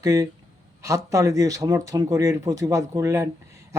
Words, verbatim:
কে হাততালি দিয়ে সমর্থন করে এর প্রতিবাদ করলেন।